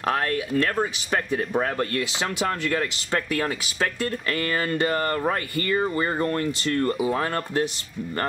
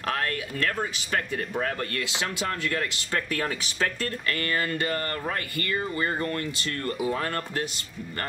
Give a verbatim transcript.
I never expected it, Brad, but you sometimes you got to expect the unexpected. And uh, right here, we're going to line up this...